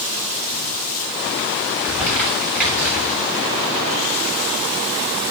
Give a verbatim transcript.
(no speech)